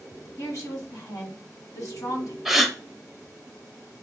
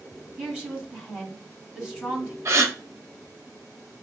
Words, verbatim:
Here she was at the head, the strong